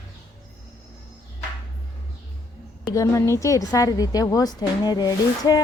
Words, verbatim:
ગરમની ચીર સારી રીતે વોશ થઈને રેડી છે.